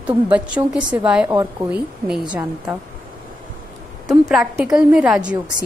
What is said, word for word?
तुम बच्चों के सिवाय और कोई नहीं जानता। तुम प्रैक्टिकल में राजयोग